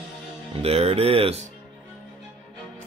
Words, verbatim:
And there it is.